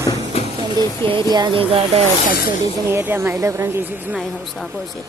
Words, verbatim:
In this area they got uh, subsidies in area. My friend, this is my house opposite.